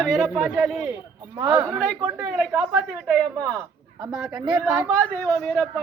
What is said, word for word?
வீர பாஞ்சாலி, அம்மா அசுரனை கொண்டு எங்களை காப்பாத்தி விட்டாய் அம்மா. அம்மா கண்ணே, அம்மா தெய்வம் வீரப்பா.